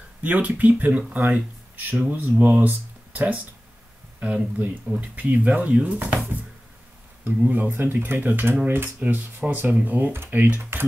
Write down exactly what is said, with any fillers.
The O T P pin I chose was test, and the O T P value the rule authenticator generates is four seven zero eight two.